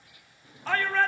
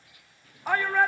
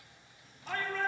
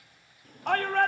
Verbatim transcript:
Are you ready?